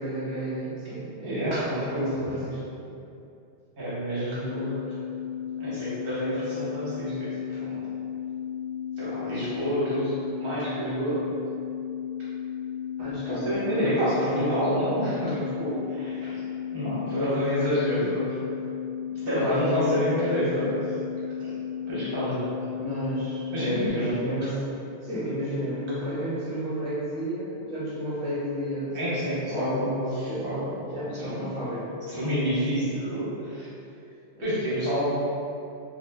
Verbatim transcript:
grande viagem, assim, Yeah, alguma coisa a fazer. é mesmo boa. Nem sei, também deve ser um Francisco, isso, portanto, sei lá, Lisboa, tudo mais que Lisboa. Acho que Não sei, eu diria quase Portugal, não? Tipo, não, Portugal também é exagero, bro. sei lá, Depende da não altura em que vês, talvez. Depois calma. mas Mas sim, é, é mesmo bom. imagina, sim, imagina, uma fre- mesmo que seja uma freguesia, já viste que uma freguesia Sim, sim, claro. ou uma aldeia, Claro. já, Isso é já um, faz lá bem. isso é um edifício. Pois É. tínhamos algo.